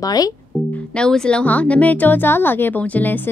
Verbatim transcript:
ပါတယ်။နှစ်ဦးစလုံးဟာနာမည်ကျော်ကြားလာခဲ့ပုံချင်းလဲ